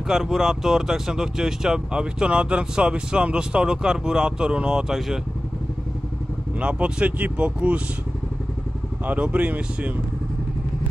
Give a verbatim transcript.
Karburátor, tak jsem to chtěl ještě, abych to nadrncl, abych se vám dostal do karburátoru, no, takže na potřetí pokus a dobrý, myslím.